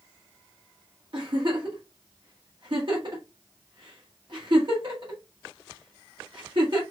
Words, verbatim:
(no speech)